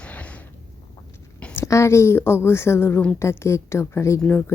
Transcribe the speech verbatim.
আর এই অগোছালো রুমটাকে একটু আপনারা ইগনোর